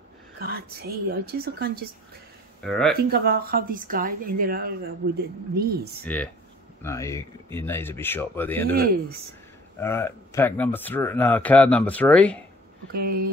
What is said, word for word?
God sake, I just I can't just All right. think about how this guy ended up with the knees. Yeah. No, you, your knees will be shot by the end yes. of it. All right, pack number three. No, card number three. Okay.